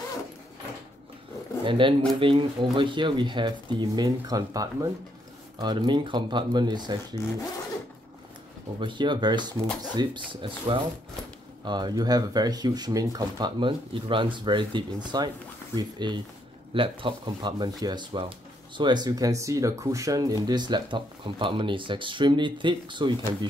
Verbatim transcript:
And then moving over here, we have the main compartment. Uh, the main compartment is actually over here, very smooth zips as well. Uh, you have a very huge main compartment. It runs very deep inside with a laptop compartment here as well. So as you can see, the cushion in this laptop compartment is extremely thick, so you can be